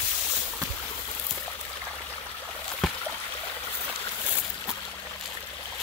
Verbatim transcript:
(no speech)